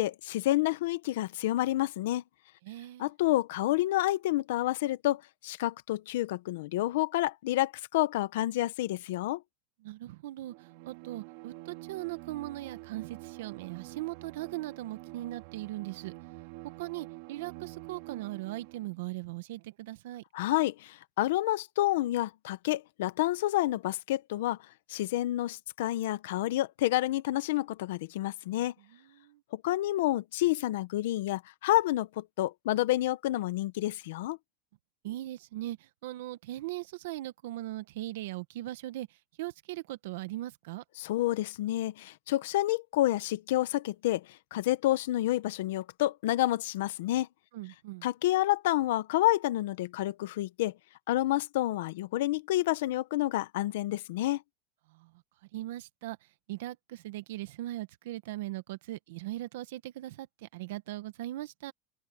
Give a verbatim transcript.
で自然な雰囲気が強まりますね。あええ。と、香りのアイテムと合わせると、視覚と嗅覚の両方からリラックス効果を感じやすいですよ。なるほど。あと、ウッド調の小物や間接照明、足元ラグなども気になっているんです。他にリラックス効果のあるアイテムがあれば教えてください。はい。アロマストーンや竹、ラタン素材のバスケットは、自然の質感や香りを手軽に楽しむことができますね。うーん。他にも小さなグリーンやハーブのポットを窓辺に置くのも人気ですよ。いいですね。あの、天然素材の小物の手入れや置き場所で気をつけることはありますか？そうですね。直射日光や湿気を避けて、風通しの良い場所に置くと長持ちしますね。うんうん。竹やラタンは乾いた布で軽く拭いて、アロマストーンは汚れにくい場所に置くのが安全ですね。ああ、わかりました。リラックスできる住まいを作るためのコツ、いろいろと教えてくださってありがとうございました。